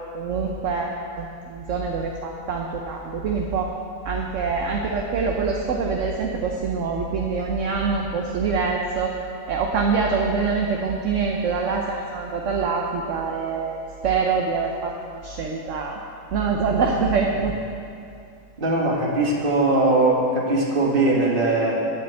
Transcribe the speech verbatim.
comunque in zone dove fa tanto caldo, quindi un po' anche, anche per quello, poi lo scopo è vedere sempre posti nuovi, quindi ogni anno un posto diverso. Eh, ho cambiato completamente continente, dall'Asia sono andata all'Africa e spero di aver fatto una scelta non azzardata. No, no, no, capisco, capisco bene. Le...